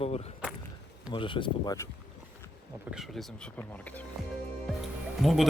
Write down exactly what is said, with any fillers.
Поверх, може щось побачу. А поки що ліземо в супермаркет. Ну, буде